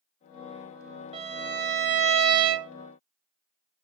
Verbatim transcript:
(no speech)